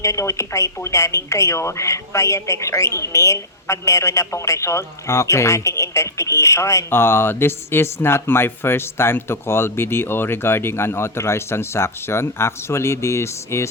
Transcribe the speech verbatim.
no-notify po namin kayo via text or email pag meron na pong result okay. yung ating investigation. Uh, this is not my first time to call B D O regarding unauthorized transaction. Actually, this is